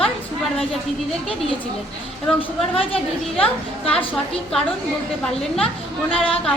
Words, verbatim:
Supervisor দিদিদেরকে দিয়েছিলেন এবং supervisor দিদিরাও তার সঠিক কারণ বলতে পারলেন না। ওনারা